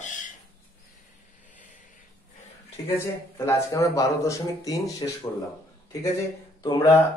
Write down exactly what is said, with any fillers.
ঠিক আছে, তাহলে আজকে আমরা বারো দশমিক তিন শেষ করলাম। ঠিক আছে, তোমরা